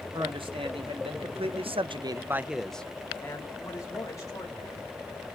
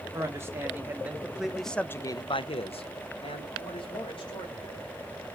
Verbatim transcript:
Her understanding had been completely subjugated by his, and what is more extraordinary,